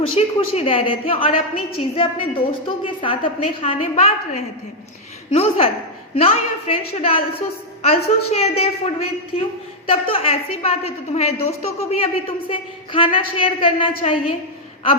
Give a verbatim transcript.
खुशी खुशी रह रहे थे और अपनी चीज़ें अपने दोस्तों के साथ अपने खाने बांट रहे थे। Nuzhat, now your friends should also also share their food with you। तब तो ऐसी बात है तो तुम्हारे दोस्तों को भी अभी तुमसे खाना शेयर करना चाहिए।